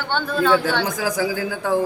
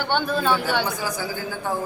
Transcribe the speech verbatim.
ಬಂದು ನಾವು ಧರ್ಮಸ್ಥಳ ಸಂಘದಿಂದ ತಾವು